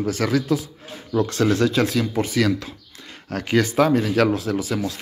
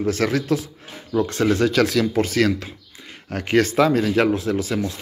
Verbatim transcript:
becerritos, lo que se les echa al cien por ciento. Aquí está, miren, ya los, se los he mostrado.